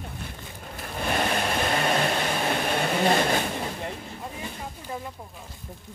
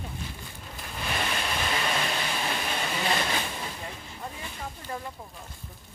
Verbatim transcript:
अब ये काफी डेवलप होगा।